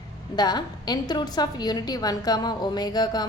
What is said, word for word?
The nth roots of unity one comma omega comma